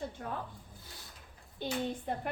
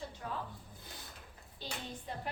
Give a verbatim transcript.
The drop is the